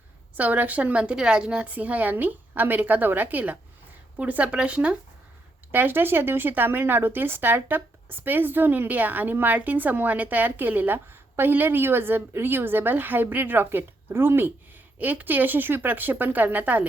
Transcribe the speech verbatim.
संरक्षण मंत्री राजनाथ सिंह यांनी अमेरिका दौरा केला. पुढचा प्रश्न, डॅश डॅश या दिवशी तामिळनाडूतील स्टार्टअप स्पेस झोन इंडिया आणि मार्टिन समूहाने तयार केलेला पहिले रियुजेब रियुजेबल हायब्रिड रॉकेट रुमी एकचे यशस्वी प्रक्षेपण करण्यात आले.